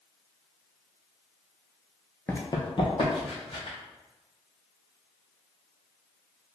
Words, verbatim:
(no speech)